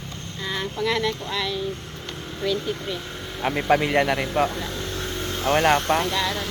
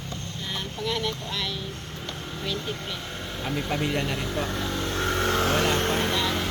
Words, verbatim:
Ang uh, pangalan ko ay twenty-three. Ah, may pamilya na rin po. Ah, wala pa?